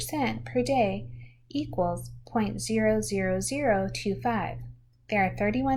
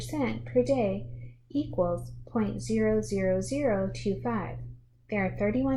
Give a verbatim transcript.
percent per day equals zero point zero zero zero two five. There are thirty-one